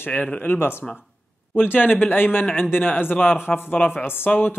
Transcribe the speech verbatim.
شعر البصمة. والجانب الأيمن عندنا أزرار خفض رفع الصوت